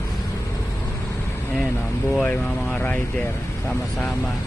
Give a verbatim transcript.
Ayan o, ang buhay mga mga rider, sama-sama.